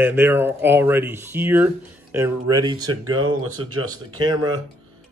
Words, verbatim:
And they are already here and ready to go. Let's adjust the camera.